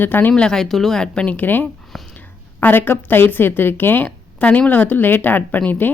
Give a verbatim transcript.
இந்த தனி மிளகாய் தூளும் ஆட் பண்ணிக்கிறேன். அரை கப் தயிர் சேர்த்துருக்கேன். தனி மிளகாய் தூள் லேட்டாக ஆட் பண்ணிவிட்டேன்.